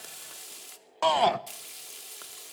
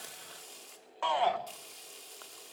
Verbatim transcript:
(no speech)